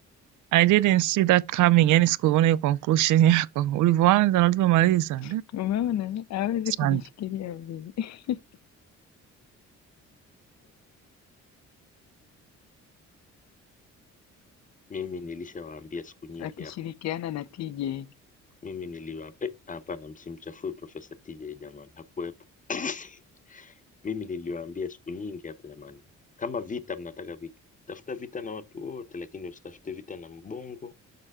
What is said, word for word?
I didn't see that coming. Yani sikuona hiyo conclusion yako. Ulivyoanza na ulivyomaliza. Umeona? Hawezi kufikiria vile. Mimi nilishawaambia siku nyingi hapa. Akishirikiana na T J. Mimi niliwaambia hapa na msimchafue Professor T J jamani, hakuwepo. Mimi niliwaambia siku nyingi hapa jamani. Kama vita mnataka vita, tafuta vita na watu wote, lakini usitafute vita na mbongo